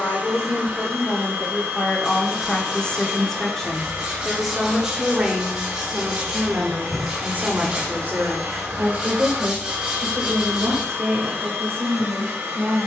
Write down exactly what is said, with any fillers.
It was an important moment that required all her practiced circumspection. There was so much to arrange, so much to remember, and so much to observe. As she did this, she could in the next day of her pursuing her now